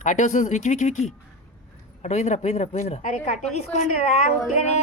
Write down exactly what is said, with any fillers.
అటు వస్తుంది వికి వికి వికి అటు పోయిందిరా పోయిందిరా పోయిందిరా. అరే కట్టె తీసుకోండి రా.